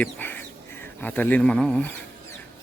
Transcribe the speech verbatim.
ఆ తల్లిని మనం